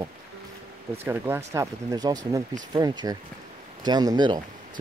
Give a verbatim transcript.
But it's got a glass top, but then there's also another piece of furniture down the middle.